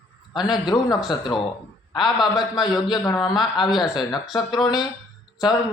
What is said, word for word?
અને ધ્રુવ નક્ષત્રો આ બાબતમાં યોગ્ય ગણવામાં આવ્યા છે. નક્ષત્રોની ચર